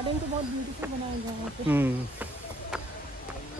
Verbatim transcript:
Garden तो बहुत beautiful बनाया गया है।